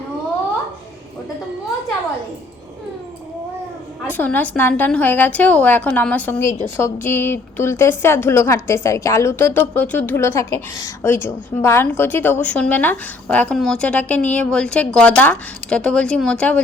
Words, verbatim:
ওটা তো মোচা বলে। আর সোনা স্নান টান হয়ে গেছে, ও এখন আমার সঙ্গে এই যে সবজি তুলতে এসছে আর ধুলো ঘাঁটতে এসছে আর কি। আলুতে তো প্রচুর ধুলো থাকে, ওই যে বারণ করছি তবু শুনবে না। ও এখন মোচাটাকে নিয়ে বলছে গদা, যত বলছি মোচা